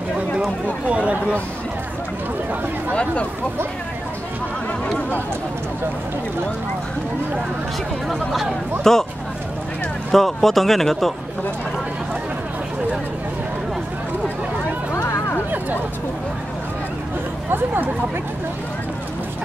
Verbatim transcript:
Orang buku, orang belum. What the fuck? Tok, tok, potong gini nggak tok? 아줌마도 다 뺏긴다.